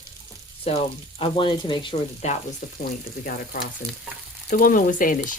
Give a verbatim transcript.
So I wanted to make sure that that was the point that we got across. And the woman was saying that she